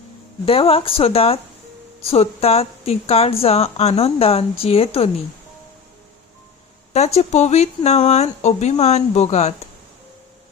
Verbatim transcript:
देवाक सोदात सोदतात ती काळजां आनंदान जियेतोनी. ताचे पवित्र नांवान अभिमान भोगात.